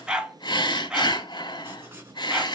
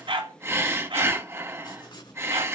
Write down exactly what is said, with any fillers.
(no speech)